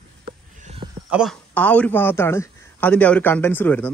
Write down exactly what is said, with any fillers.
അപ്പോൾ ആ ഒരു ഭാഗത്താണ് അതിൻ്റെ ആ ഒരു കണ്ടൻസർ വരുന്നത്.